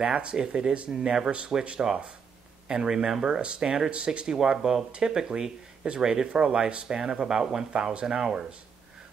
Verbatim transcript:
That's if it is never switched off. And remember, a standard sixty watt bulb typically is rated for a lifespan of about one thousand hours.